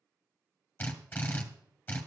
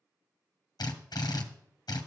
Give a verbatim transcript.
(no speech)